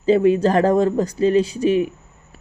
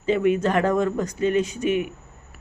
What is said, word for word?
त्यावेळी झाडावर बसलेले श्री